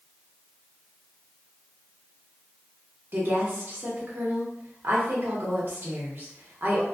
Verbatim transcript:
"The guest," said the Colonel. "I think I'll go upstairs. I